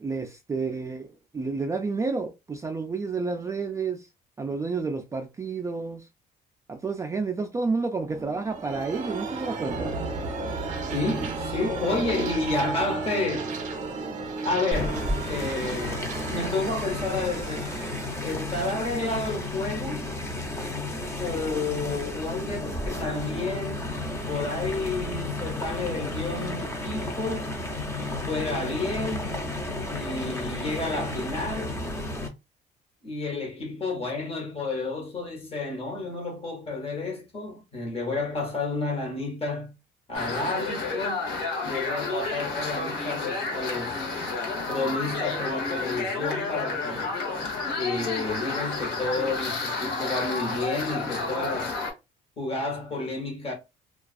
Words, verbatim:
este, le, le da dinero, pues a los güeyes de las redes, a los dueños de los partidos, a toda esa gente. Entonces todo el mundo como que trabaja para ellos, ¿no te das cuenta? Sí, sí. Oye, y aparte, a ver, eh, me pongo a pensar a veces, ¿estará arreglado el juego? O antes que también por ahí se sale del guión tipo, juega bien y llega a la final y el equipo, bueno, el poderoso dice, no, yo no lo puedo perder esto, le voy a pasar una lanita al árbitro, le voy a pasar esa lanita a los cronistas por la televisión para que eh, digan que todo el equipo va muy bien y que todas las jugadas polémicas